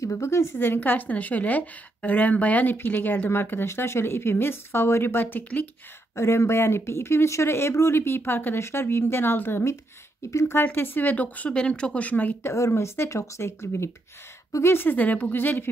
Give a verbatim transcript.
gibi bugün sizlerin karşısına şöyle ören bayan ipiyle geldim arkadaşlar. Şöyle ipimiz favori batiklik ören bayan ipi. İpimiz şöyle ebruli bir ip arkadaşlar. Bim'den aldığım ip. İpin kalitesi ve dokusu benim çok hoşuma gitti. Örmesi de çok zevkli bir ip. Bugün sizlere bu güzel ipi